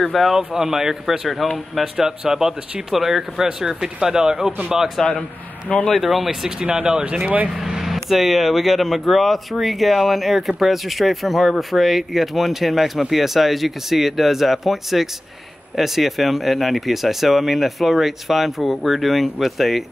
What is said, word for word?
valve on my air compressor at home messed up, so I bought this cheap little air compressor, fifty-five dollar open box item. Normally they're only sixty-nine dollars anyway. It's a, uh, we got a McGraw three gallon air compressor straight from Harbor Freight. You got the one ten maximum P S I. As you can see, it does uh, zero point six S C F M at ninety P S I. So I mean the flow rate's fine for what we're doing with a